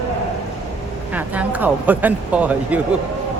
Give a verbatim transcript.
หาทางเข้าบ่ทันพออยู่